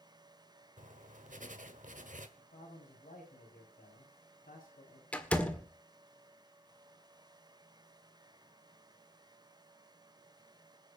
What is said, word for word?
Problem with life, my dear friend. Passport.